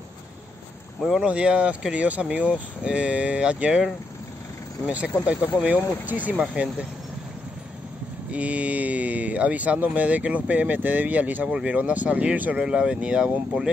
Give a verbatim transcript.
Muy buenos días, queridos amigos. Eh, ayer me se contactó conmigo muchísima gente y avisándome de que los P M T de Villa Lisa volvieron a salir sobre la avenida Bonpolé.